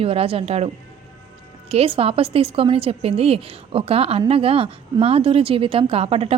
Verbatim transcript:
యువరాజ్ అంటాడు. కేసు వాపస్ తీసుకోమని చెప్పింది ఒక అన్నగా మాధురి జీవితం కాపాడటం